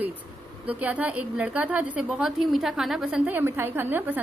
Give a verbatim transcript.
Sweets. तो क्या था, एक लड़का था जिसे बहुत ही मीठा खाना पसंद था या मिठाई खाना पसंद